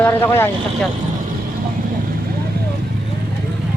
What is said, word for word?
Wala rin ako yan, yung sakyan.